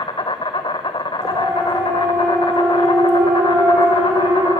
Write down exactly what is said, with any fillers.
(no speech)